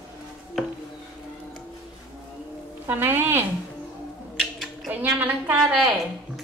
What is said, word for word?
Sao nè? Vậy nha mà nâng ca đây.